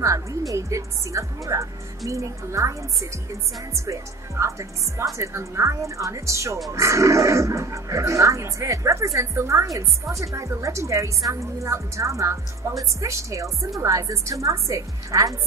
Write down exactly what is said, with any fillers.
renamed it Singapura, meaning lion city in Sanskrit, after he spotted a lion on its shores. The lion's head represents the lion spotted by the legendary Sang Nila Utama, while its fishtail symbolizes Temasek and